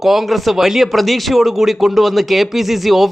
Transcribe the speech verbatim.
കോൺഗ്രസ് വലിയ പ്രതീക്ഷയോടുകൂടി കൊണ്ടുവന്ന് കെ പി സി സി